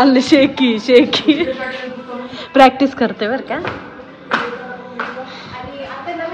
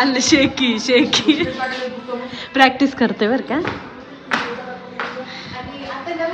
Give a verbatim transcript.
शेकी शेकी प्रॅक्टिस करते बरं का.